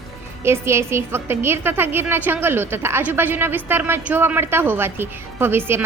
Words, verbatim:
એશિયાઈ સિંહ ફક્ત ગીર તથા ગીરના જંગલો તથા આજુબાજુના વિસ્તારમાં જોવા મળતા હોવાથી ભવિષ્યમાં